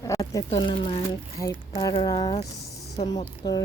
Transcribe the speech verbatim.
At ito naman ay para sa motor.